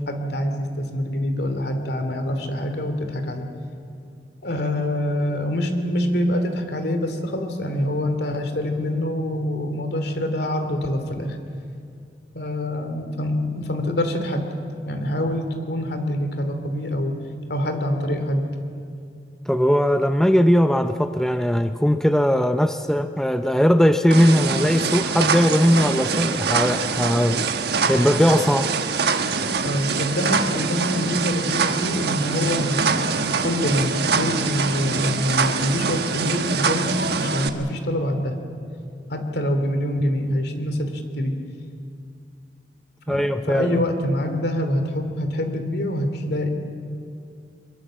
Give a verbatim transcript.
حد عايز يستثمر جديد والّا حد ما يعرفش حاجة وتضحك عليه. آآ ومش مش بيبقى تضحك عليه بس خلاص يعني هو أنت اشتريت منّه وموضوع الشرا ده عرض وطلب في الآخر. ف فم فما تقدرش تحدد، يعني حاول تكون حد ليك علاقة بيه أو أو حد عن طريق حد. طب هو لمّا آجي أبيعه بعد فترة يعني هيكون كده نفس اللي هيرضى يشتري منّي أنا هالاقي سوق حد ياخده منّي والّا س ه ه هيبقى بيعه صعب؟ آه صدّقني ما فيش طلب على الدهب، حتى لو بمليون جنيه هيش الناس هتشتريه. أيوه في أي فعلًا. وقت معاك دهب هتحب هتحب تبيعه هتلاقي.